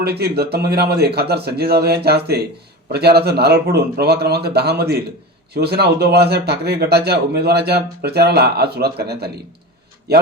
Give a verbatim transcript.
येथील दत्त मंदिरामध्ये खासदार संजय जाधव यांच्या हस्ते प्रचाराचं नारळ फोडून प्रभाग क्रमांक दहा मधील शिवसेना उद्धव बाळासाहेब ठाकरे गटाच्या उमेदवाराच्या प्रचाराला आज सुरुवात करण्यात आली।